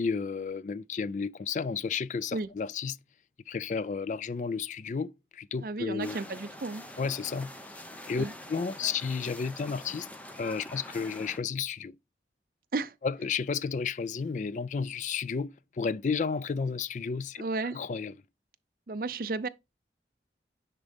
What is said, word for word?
et heu, même qui aiment les concerts. En soi, je sais que Oui. certains artistes, ils préfèrent, heu, largement le studio plutôt Ah oui, il y en a qui que aiment pas du tout, hein. ouais, c'est ça et Ouais. honnêtement, si j'avais été un artiste, heu, je pense que j'aurais choisi le studio. Ouais, je sais pas ce que tu aurais choisi, mais l'ambiance du studio, pour être déjà rentré dans un studio, c'est Ouais. incroyable. Bah, moi, je suis jamais